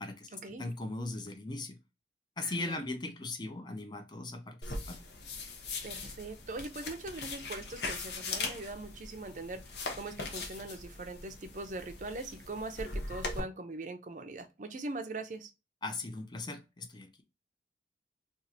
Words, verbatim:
para que se Okey. sientan cómodos desde el inicio. Así el ambiente inclusivo anima a todos a participar. Perfecto. Oye, pues muchas gracias por estos consejos. Me han ayudado muchísimo a entender cómo es que funcionan los diferentes tipos de rituales y cómo hacer que todos puedan convivir en comunidad. Muchísimas gracias. Ha sido un placer, estoy aquí.